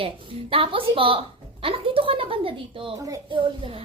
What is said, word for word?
Tapos po, anak, dito ka na banda dito. Okay, iulit na.